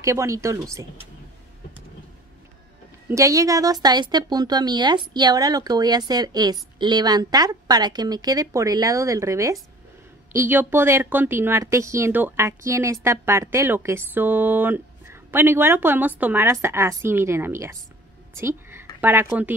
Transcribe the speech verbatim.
Qué bonito luce. Ya he llegado hasta este punto, amigas, y ahora lo que voy a hacer es levantar para que me quede por el lado del revés y yo poder continuar tejiendo aquí en esta parte lo que son, bueno, igual lo podemos tomar hasta así, miren, amigas, ¿sí? Para continuar